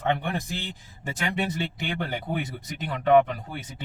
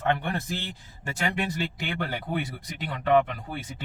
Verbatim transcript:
I'm going to see the Champions League table, like who is sitting on top and who is sitting